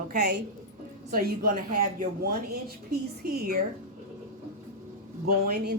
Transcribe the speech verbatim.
Okay, so you're going to have your one inch piece here going in